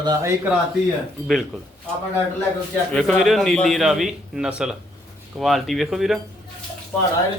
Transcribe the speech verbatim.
ਦਾ ਇਹ ਕਰਾਤੀ ਹੈ ਬਿਲਕੁਲ। ਆਪਾਂ ਡਾਕਟਰ ਲੈ ਕੇ ਚੈੱਕ ਵੇਖੋ ਵੀਰੇ ਨੀਲੀ ਰਾਵੀ ਨਸਲ ਕੁਆਲਿਟੀ ਵੇਖੋ ਵੀਰ। ਪਹਾੜਾ